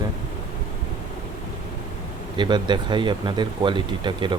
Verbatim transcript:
এবার দেখাই আপনাদের কোয়ালিটিটা কিরকম।